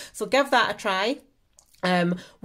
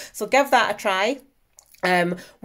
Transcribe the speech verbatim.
So give that a try. Um,